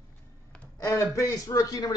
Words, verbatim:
And a base rookie number